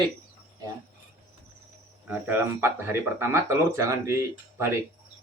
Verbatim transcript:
ya. Nah, dalam empat hari pertama telur jangan dibalik.